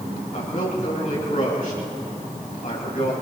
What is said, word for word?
I felt utterly crushed. I forgot